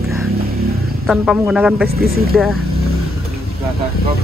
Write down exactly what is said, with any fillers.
tanpa menggunakan pestisida.